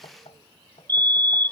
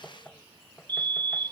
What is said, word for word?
(no speech)